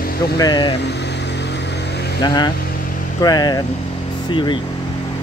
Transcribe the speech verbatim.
โรงแรมนะฮะแกรนด์ซีรี